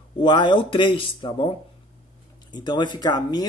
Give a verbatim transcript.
O A é o três, tá bom? Então vai ficar menos